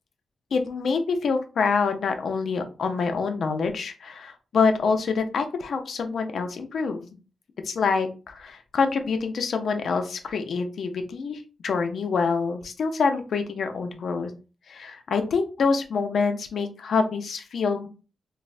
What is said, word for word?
It made me feel proud not only on my own knowledge, but also that I could help someone else improve. It's like contributing to someone else's creativity journey while still celebrating your own growth. I think those moments make hobbies feel